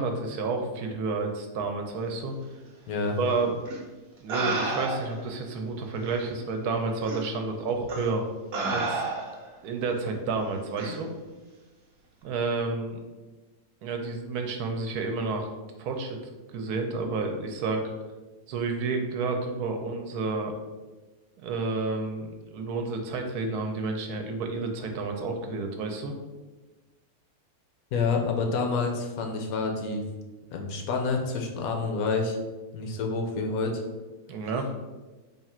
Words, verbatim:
Rate ist ja auch viel höher als damals, weißt du? Ja. Aber äh, ich weiß nicht, ob das jetzt ein guter Vergleich ist, weil damals war der Standard auch höher als in der Zeit damals, weißt du? Ähm, ja, die Menschen haben sich ja immer nach Fortschritt gesehnt, aber ich sag, so wie wir gerade über unser, ähm, über unsere Zeit reden, haben die Menschen ja über ihre Zeit damals auch geredet, weißt du? Ja, aber damals fand ich, war die ähm, Spanne zwischen Arm und Reich nicht so hoch wie heute. Ja.